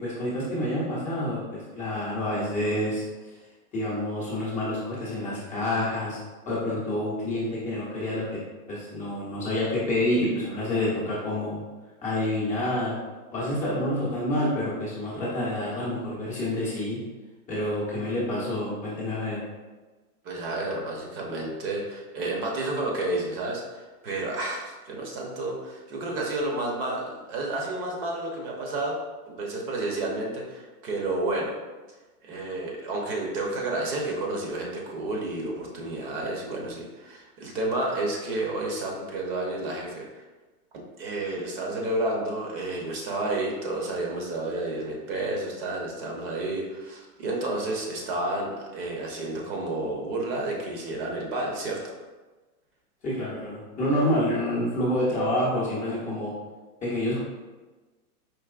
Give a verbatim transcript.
Pues, cositas que me hayan pasado, pues claro, a veces, digamos, unos malos cortes en las cajas, o de pronto un cliente que no quería lo que, pues, no no sabía qué pedir y, pues, a uno se le toca como adivinar, o a veces algunos no tan mal, pero, pues, uno trata de dar la mejor versión de sí. Pero, ¿qué me le pasó? Cuénteme a ver. Pues a ver, básicamente, eh, empatizo con lo que dices, ¿sabes? Pero, ah, yo no es tanto, yo creo que ha sido lo más malo, ha sido más malo lo que me ha pasado, precis- presencialmente, que lo bueno. Eh, aunque tengo que agradecer que he conocido gente cool y oportunidades, y bueno, sí. El tema es que hoy está cumpliendo años la jefe. Eh, lo estaban celebrando, eh, yo estaba ahí, todos habíamos dado ya diez mil pesos, tal, estábamos ahí. Y entonces estaban eh, haciendo como burla de que hicieran el vals, ¿cierto? Sí, claro, claro. Lo normal, en un flujo de trabajo siempre hacen como pequeños